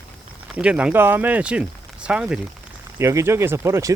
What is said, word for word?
이제 난감해진 상황들이 여기저기에서 벌어지